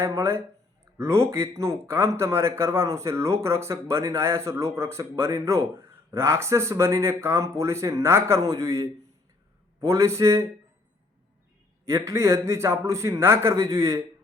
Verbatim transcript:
મળે। લોકહિતનું કામ તમારે કરવાનું છે। લોકરક્ષક બનીને આવ્યા છો, લોકરક્ષક બનીને રહો। રાક્ષસ બનીને કામ પોલીસે ના કરવું જોઈએ। પોલીસે એટલી હદની ચાપલુસી ના કરવી જોઈએ